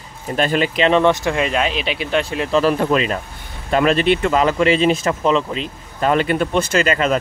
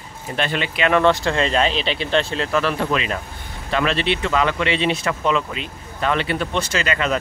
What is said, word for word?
কিন্তু আসলে কেন নষ্ট হয়ে যায় এটা কিন্তু আসলে তদন্ত করি না। তো আমরা যদি একটু ভালো করে এই জিনিসটা ফলো করি তাহলে কিন্তু স্পষ্টই দেখা যাচ্ছে